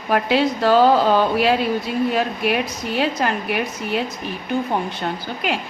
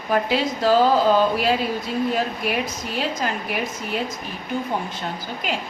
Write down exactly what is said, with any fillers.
what is the uh, we are using here get ch and get che two functions. Okay,